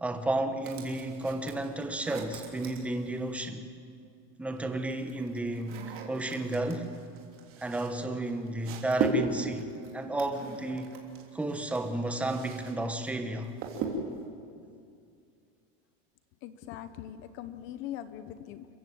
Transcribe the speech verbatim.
are found in the continental shelves beneath the Indian Ocean, notably in the Persian Gulf and also in the Caribbean Sea and off the coasts of Mozambique and Australia. Exactly, I completely agree with you.